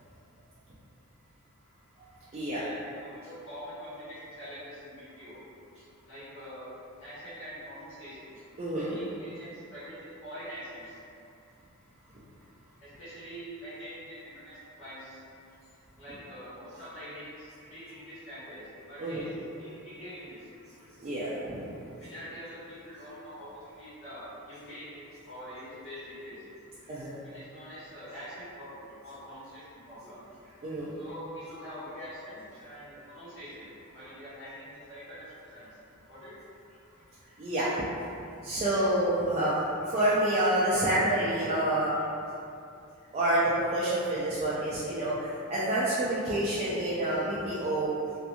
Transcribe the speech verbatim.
Yeah. And also common communication challenges in B P O, like uh, accent and pronunciation. Many Mm-hmm. agents struggle with foreign accents, especially when dealing with international clients. Like uh, most of the agents speak English language, but they Mm-hmm. speak Indian English. Yeah. Majority of the people don't know how to speak the U K English or U S-based English. Uh-huh. It is known as uh, accent problem or pronunciation problem. Mm-hmm. So we should have good accent and pronunciation while we are handling with the international clients. What do you think? Yeah. So uh, for me, uh, the summary uh, or the conclusion for this one is, you know, advanced communication in uh, B P O